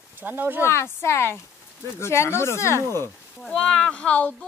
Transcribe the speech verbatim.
全都是。哇塞，这个全部都是木。哇，好多。